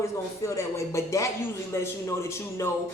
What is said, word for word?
always gonna feel that way, but that usually lets you know that you know